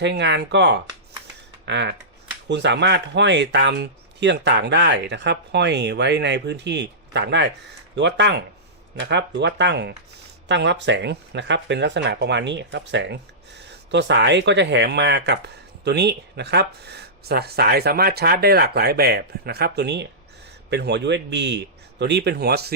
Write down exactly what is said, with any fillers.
ใช้งานก็อ่าคุณสามารถห้อยตามที่ต่างๆได้นะครับห้อยไว้ในพื้นที่ต่างได้หรือว่าตั้งนะครับหรือว่าตั้งตั้งรับแสงนะครับเป็นลักษณะประมาณนี้รับแสงตัวสายก็จะแถมมากับตัวนี้นะครับส, สายสามารถชาร์จได้หลากหลายแบบนะครับตัวนี้เป็นหัว ยู เอส บี ตัวนี้เป็นหัว